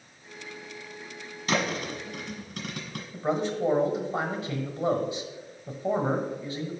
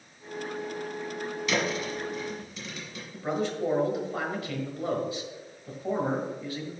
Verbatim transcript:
The brothers quarreled and finally came to blows, the former using the